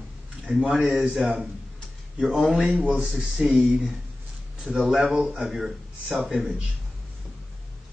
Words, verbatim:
And one is, um, you only will succeed to the level of your self-image.